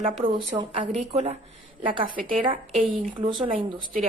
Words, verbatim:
la producción agrícola, la cafetera e incluso la industrial.